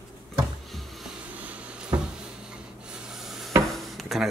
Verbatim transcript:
kind of